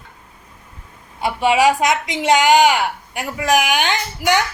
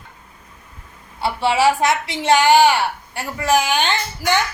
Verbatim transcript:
அப்பாடா சாப்பிட்டீங்களா தங்க பிள்ளை?